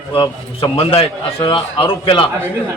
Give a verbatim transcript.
संबंध आहेत असं आरोप केला